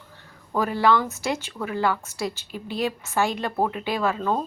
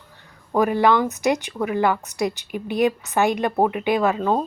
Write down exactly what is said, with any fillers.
ஒரு long stitch ஒரு lock stitch இப்படியே சைடில் போட்டுகிட்டே வரணும்.